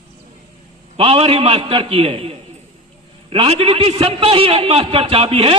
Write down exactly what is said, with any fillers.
Power ही master की है, राजनीति सत्ता ही एक मास्टर चाबी है।